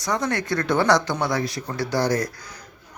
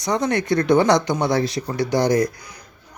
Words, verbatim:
ಸಾಧನೆಯ ಕಿರೀಟವನ್ನು ತಮ್ಮದಾಗಿಸಿಕೊಂಡಿದ್ದಾರೆ.